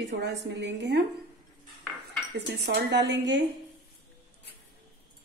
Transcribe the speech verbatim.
थोड़ा इसमें लेंगे हम, इसमें सॉल्ट डालेंगे,